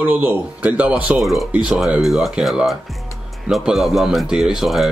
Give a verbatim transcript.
Solo though, que él estaba solo, hizo heavy though, I can't lie. No puedo hablar mentira, hizo heavy.